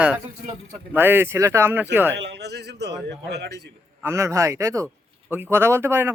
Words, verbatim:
ভাই ছেলেটা আপনার কি হয়? আপনার ভাই, তাই তো? ও কি কথা বলতে পারে না?